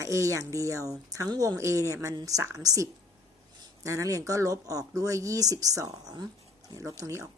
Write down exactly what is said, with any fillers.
A อย่างเดียวทั้งวง A เนี่ยมันสามสิบนะนักเรียนก็ลบออกด้วยยี่สิบสองเนี่ยลบตรงนี้ออก